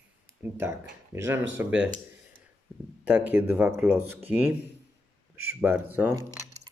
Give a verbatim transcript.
I tak, bierzemy sobie takie dwa klocki. Proszę bardzo.